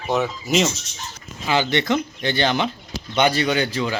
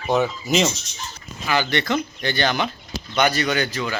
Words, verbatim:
নিয়ম। আর দেখুন এই যে আমার বাজিগরের জোড়া,